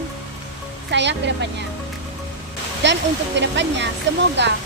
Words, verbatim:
saya ke depannya. Dan untuk ke depannya semoga